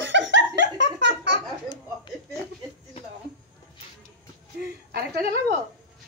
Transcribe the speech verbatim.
আরেকটা জ্বালাবো?